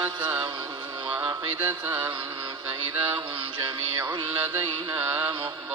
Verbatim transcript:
واحدة فإذا هم جميع لدينا محضرون